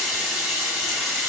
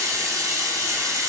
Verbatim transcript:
(no speech)